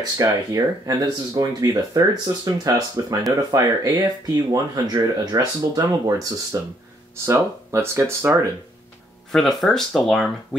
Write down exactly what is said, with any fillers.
Guy here, and this is going to be the third system test with my Notifier A F P one hundred addressable demo board system. So, let's get started. For the first alarm, we